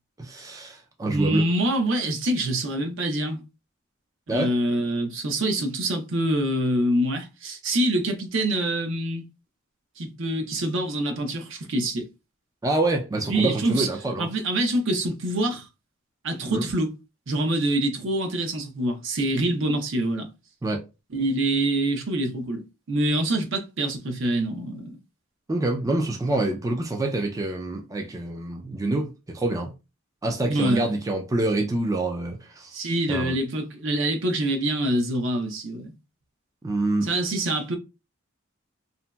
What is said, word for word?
Injouable. Moi, en vrai, tu sais que je saurais même pas dire. Bah ouais. Euh, parce qu'en soi, ils sont tous un peu. Euh, ouais. Si, le capitaine euh, qui, peut, qui se bat en faisant de la peinture, je trouve qu'il est stylé. Ah ouais, bah son combat contre c'est incroyable. En fait, en fait, je trouve que son pouvoir a trop mmh. de flow. Genre en mode, il est trop intéressant son pouvoir. C'est Real Bois-Mortier, voilà. Ouais. Il est. Je trouve qu'il est trop cool. Mais en soi, j'ai pas de perso préféré, non. Ok, non, mais ça se comprend. Pour le coup, son fight avec, euh, avec euh, Yuno, c'est trop bien. Insta qui ouais. regarde et qui en pleure et tout, genre. Euh, si, le, euh... à l'époque, à l'époque j'aimais bien euh, Zora aussi, ouais. Mm. Ça aussi, c'est un peu